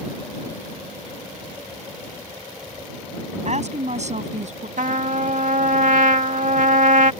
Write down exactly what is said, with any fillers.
Asking myself these questions.